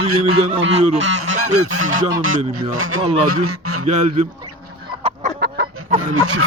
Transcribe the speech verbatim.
yeniden anıyorum. Evet siz canım benim ya. Vallahi dün geldim. Yani çift